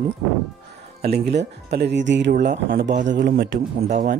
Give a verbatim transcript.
അല്ലെങ്കിൽ പല രീതിയിലുള്ള അണുബാധകളും മറ്റും ഉണ്ടാവാൻ